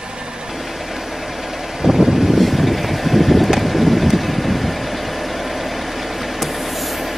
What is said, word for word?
(no speech)